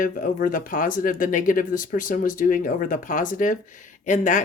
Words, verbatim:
over the positive, the negative this person was doing over the positive. And that